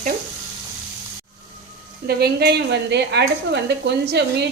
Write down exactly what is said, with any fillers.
இந்த வெங்காயம் வந்து அடுப்பு வந்து கொஞ்சம் மீ